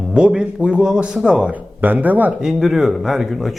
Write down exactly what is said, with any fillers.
Mobil uygulaması da var. Bende var. İndiriyorum. Her gün açıyorum.